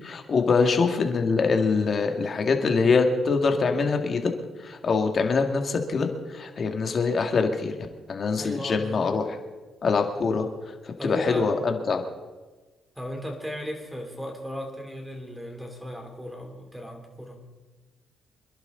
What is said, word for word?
وباشوف إن ال ال الحاجات اللي هي تقدر تعملها بإيدك أو تعملها بنفسك كده، هي بالنسبة لي أحلى بكتير، يعني أنا أنزل gym أروح ألعب كورة طب فبتبقى انت حلوة أمتع. طب انت بتعمل ايه في, في وقت فراغك تاني غير ال- ان انت تتفرج على كورة او تلعب كورة؟